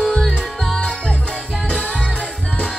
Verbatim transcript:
(no speech)